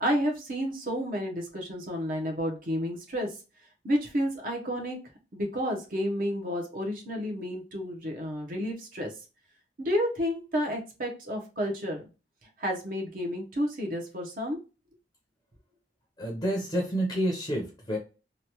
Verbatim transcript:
I have seen so many discussions online about gaming stress, which feels iconic because gaming was originally meant to re- uh, relieve stress. Do you think the aspects of culture has made gaming too serious for some? Uh, there's definitely a shift where